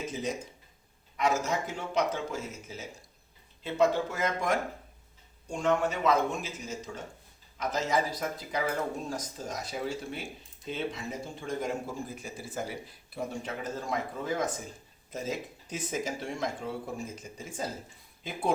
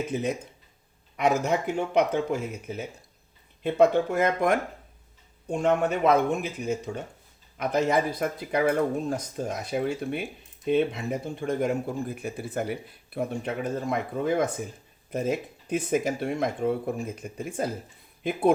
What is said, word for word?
घेतलेले आहेत, अर्धा किलो पातळ पोहे घेतलेले आहेत. हे पातळ पोहे आपण उन्हामध्ये वाळवून घेतलेले आहेत थोडं. आता या दिवसात चिकार वेळेला ऊन नसतं, अशा वेळी तुम्ही हे भांड्यातून थोडे गरम करून घेतले तरी चालेल, किंवा तुमच्याकडे जर मायक्रोवेव्ह असेल तर एक तीस सेकंद तुम्ही मायक्रोवेव्ह करून घेतले तरी चालेल. हे